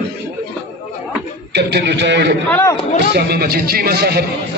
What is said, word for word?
Captain retired Osama Majid Jima Sahab.